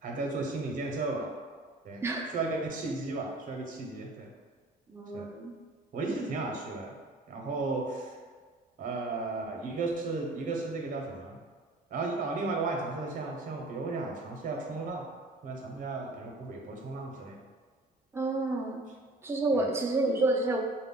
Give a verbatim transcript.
还在做心理建设吧，对，需要一个契机吧，需要一个契机，对，是，围棋挺想去的，然后呃，一个是一个是那个叫什么，然后啊，另外我也尝试像像比如我想尝试一下冲浪，我想尝试一下比如湖北国冲浪之类的。哦，就是我其实你说的这些。